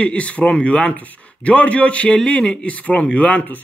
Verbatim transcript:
is from Juventus. Giorgio Chiellini is from Juventus.